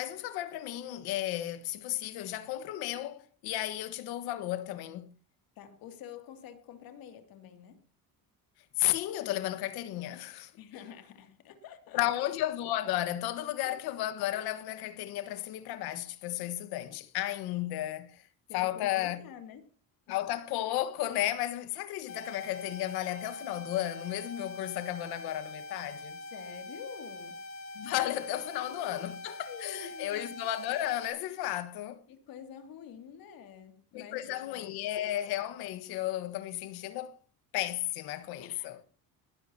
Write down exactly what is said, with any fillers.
Faz um favor pra mim, é, se possível, já compra o meu e aí eu te dou o valor também. Tá. O seu consegue comprar meia também, né? Sim, eu tô levando carteirinha. Pra onde eu vou agora? Todo lugar que eu vou agora eu levo minha carteirinha pra cima e pra baixo. Tipo, eu sou estudante ainda. Tem que Falta, aproveitar, né? falta pouco, né? Mas você acredita que a minha carteirinha vale até o final do ano, mesmo meu curso acabando agora na metade? Sério? Vale até o final do ano. Eu estou adorando esse fato. Que coisa ruim, né? Que Mas coisa ruim. É, realmente, eu tô me sentindo péssima com isso.